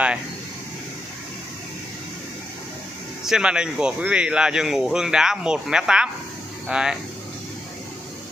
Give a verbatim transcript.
Đây. Trên màn hình của quý vị là giường ngủ Hương Đá một mét tám. Đấy.